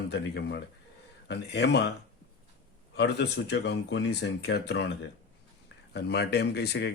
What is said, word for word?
તરીકે મળે અને એમાં અર્ધસૂચક અંકોની સંખ્યા ત્રણ છે અને માટે એમ કહી શકાય